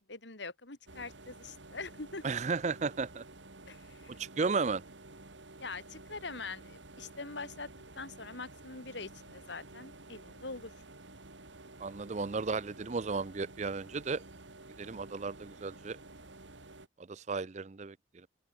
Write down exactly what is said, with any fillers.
Benim de yok ama çıkartacağız işte. O çıkıyor mu hemen? Ya çıkar hemen. İşlemi başlattıktan sonra maksimum bir ay içinde zaten elinde olur. Anladım. Onları da halledelim o zaman bir, bir an önce de gidelim adalarda güzelce ada sahillerinde bekleyelim.